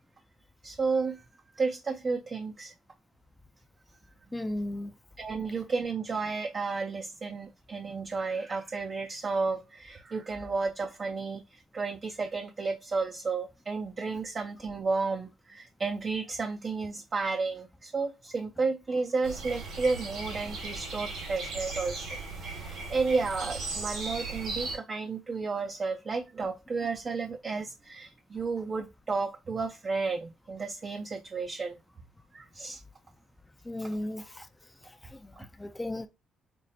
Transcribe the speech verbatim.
So that's the few things, Hmm. and you can enjoy, uh, listen and enjoy a favorite song. You can watch a funny twenty second clips also, and drink something warm, and read something inspiring. So simple pleasures lift your mood and restore freshness also. And yeah, one more thing, be kind to yourself. Like, talk to yourself as you would talk to a friend in the same situation. Hmm. I think